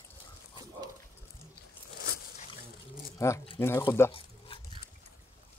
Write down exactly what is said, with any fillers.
ها مين هياخد ده؟